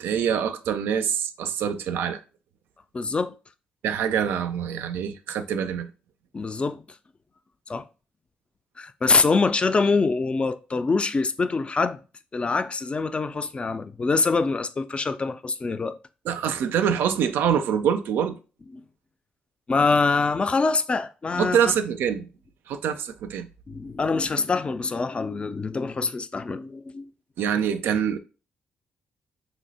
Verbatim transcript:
هي اكتر ناس اثرت في العالم. بالظبط. دي حاجه انا م- يعني ايه خدت بالي منها. بالظبط. صح. بس هم اتشتموا وما اضطروش يثبتوا لحد العكس زي ما تامر حسني عمل، وده سبب من اسباب فشل تامر حسني دلوقتي. لا اصل تامر حسني طعنه في رجولته برضه. ما ما خلاص بقى حط ما. نفسك مكاني، حط نفسك مكاني. انا مش هستحمل بصراحة اللي تامر حسني استحمل. يعني كان